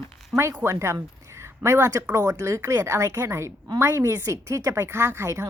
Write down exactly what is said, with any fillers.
ไม่ควรทำไม่ว่าจะโกรธหรือเกลียดอะไรแค่ไหนไม่มีสิทธิ์ที่จะไปฆ่าใครทั้ง